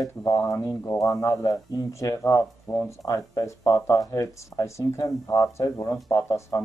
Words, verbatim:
Վահանին գողանալը ինք եղավ, ոնց այդպես պատահեց, այսինքն հարցեր, որոնց պատասխան